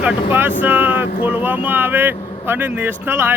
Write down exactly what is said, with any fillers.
કટપાસ ખોલવામાં આવે અને નેશનલ હાઈવે